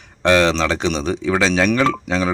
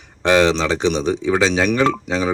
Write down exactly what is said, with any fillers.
നടക്കുന്നത്. ഇവിടെ ഞങ്ങൾ ഞങ്ങളുടെ